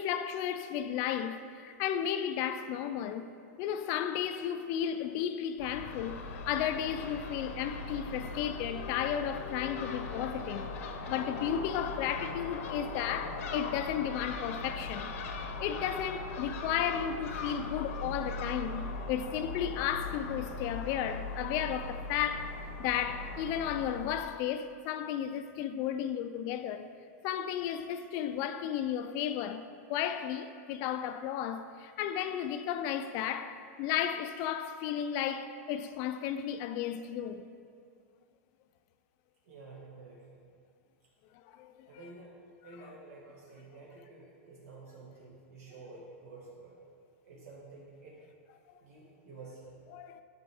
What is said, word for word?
fluctuates with life, and maybe that's normal. You know, some days you feel deeply thankful, other days you feel empty, frustrated, tired of trying to be positive. But the beauty of gratitude is that it doesn't demand perfection. It doesn't require you to feel good all the time. It simply asks you to stay aware, aware of the fact that even on your worst days, something is still holding you together. Something is still working in your favor, quietly, without applause. And when you recognize that, life stops feeling like it's constantly against you. Yeah, exactly. And in the end, I would like to say gratitude is not something you show with words, but it's something it give yourself.